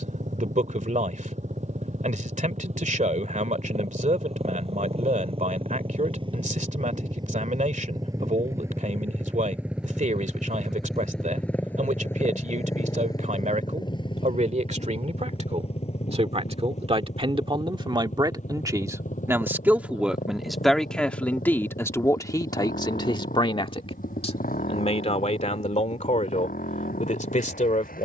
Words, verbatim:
the Book of Life, and it attempted to show how much an observant man might learn by an accurate and systematic examination of all that came in his way. The theories which I have expressed there, and which appear to you to be so chimerical, are really extremely practical. So practical that I depend upon them for my bread and cheese. Now the skillful workman is very careful indeed as to what he takes into his brain attic. And made our way down the long corridor with its vista of